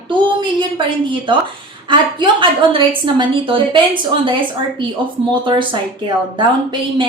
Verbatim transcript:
two million pa rin dito. At yung add-on rates naman nito depends on the S R P of motorcycle. Down payment